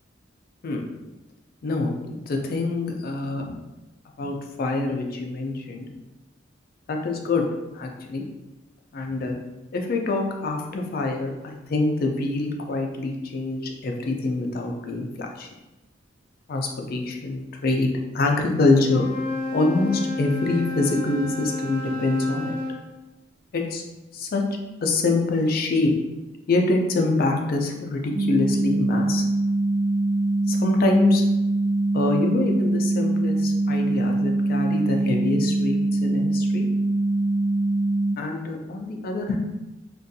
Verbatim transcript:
Hmm. No, the thing uh, about fire which you mentioned, that is good actually. And uh, if we talk after fire, I think the wheel quietly changed everything without being flashy. Transportation, trade, agriculture, almost every physical system depends on it. It's such a simple shape, yet its impact is ridiculously massive. Sometimes, uh, you know, even the simplest ideas that carry the heaviest weights in history. And uh, on the other